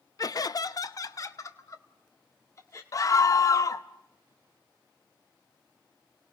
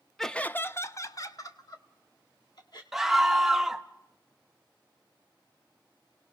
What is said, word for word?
(no speech)